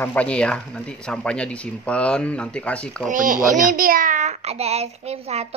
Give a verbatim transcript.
sampahnya ya. Nanti sampahnya disimpan, nanti kasih ke ini, penjualnya. Ini dia, ada es krim satu.